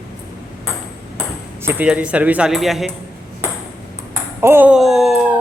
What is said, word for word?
क्षितिजाची service आलेली आहे. ओ